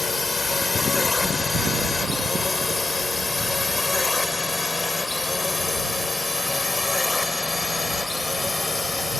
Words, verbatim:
(no speech)